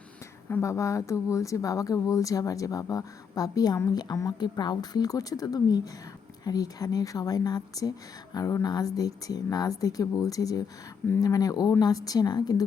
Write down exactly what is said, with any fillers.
বাবা তো বলছে, বাবাকে বলছে আবার যে বাবা পাপি আমি আমাকে প্রাউড ফিল করছো তো তুমি? আর এখানে সবাই নাচছে আর ও নাচ দেখছে, নাচ দেখে বলছে যে মানে ও নাচছে না কিন্তু